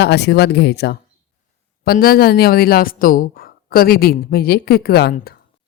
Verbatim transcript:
आशीर्वाद घ्यायचा. पंधरा जानेवारीला असतो करी दिन म्हणजे क्रिक्रांत.